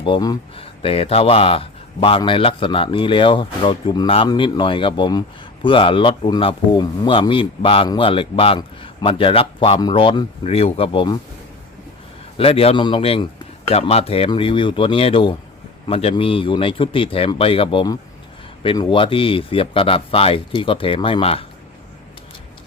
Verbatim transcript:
ผมแต่ถ้าว่าบางในลักษณะนี้แล้วเราจุ่มน้ำนิดหน่อยครับผมเพื่อลดอุณหภูมิเมื่อมีดบางเมื่อเหล็กบางมันจะรับความร้อนเร็วครับผมและเดี๋ยวหนุ่มน้องเด้งจะมาแถมรีวิวตัวนี้ให้ดูมันจะมีอยู่ในชุดที่แถมไปครับผมเป็นหัวที่เสียบกระดาษทรายที่ก็แถมให้มา